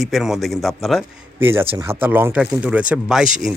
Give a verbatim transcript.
ডিপের মধ্যে কিন্তু আপনারা পেয়ে যাচ্ছেন। হাতার লংটা কিন্তু রয়েছে বাইশ ইঞ্চি।